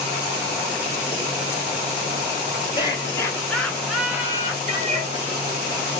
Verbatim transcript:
(no speech)